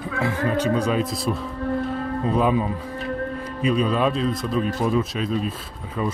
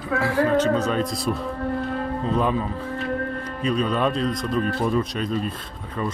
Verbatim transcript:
Znači mozaici su uglavnom ili odavde ili sa drugih područja i drugih arheoloških